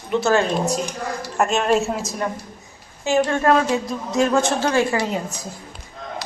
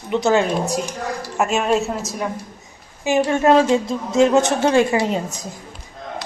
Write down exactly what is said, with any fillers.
দোতলায় রয়েছি, আগে আমরা এখানে ছিলাম। এই হোটেলটা আমরা দেড় দেড় বছর ধরে এখানেই আছি।